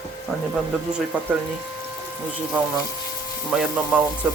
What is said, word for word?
A nie będę dużej patelni używał na jedną małą cebulę.